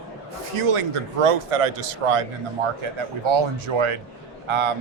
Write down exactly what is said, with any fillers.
fueling the growth that I described in the market that we've all enjoyed. Um,